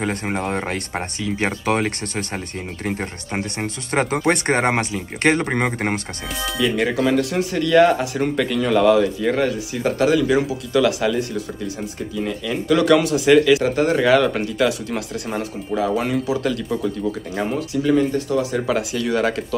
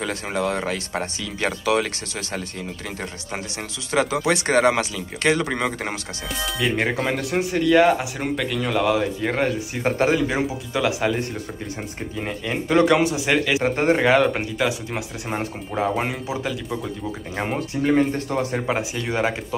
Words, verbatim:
suele hacer un lavado de raíz para así limpiar todo el exceso de sales y de nutrientes restantes en el sustrato, pues quedará más limpio. ¿Qué es lo primero que tenemos que hacer? Bien, mi recomendación sería hacer un pequeño lavado de tierra, es decir, tratar de limpiar un poquito las sales y los fertilizantes que tiene en. Todo lo que vamos a hacer es tratar de regar a la plantita las últimas tres semanas con pura agua, no importa el tipo de cultivo que tengamos, simplemente esto va a ser para así ayudar a que todo